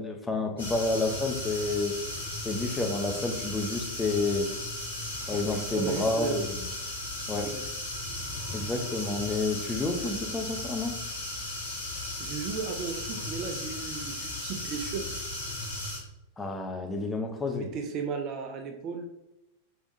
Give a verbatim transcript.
Enfin, comparé à la salle, c'est différent. La salle, tu bouges juste tes, par exemple, tes bras. Ou... Ouais, exactement. Mais tu joues au foot de temps en temps, non? Je joue avant le foot, mais là, j'ai eu une petite blessure. Ah, les ligaments croisés. Je m'étais fait mal à, à l'épaule.